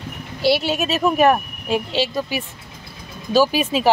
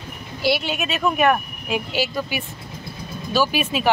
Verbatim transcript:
एक लेके देखो क्या, एक एक दो पीस दो पीस निकाल।